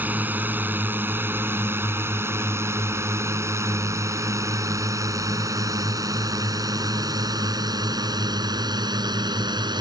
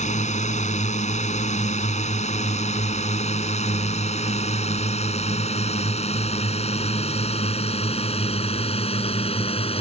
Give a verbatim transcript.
(no speech)